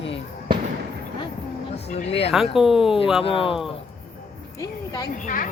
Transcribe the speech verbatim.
Hangku amo.